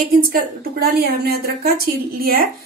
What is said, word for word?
एक इंच का टुकड़ा लिया है हमने अदरक का, छील लिया है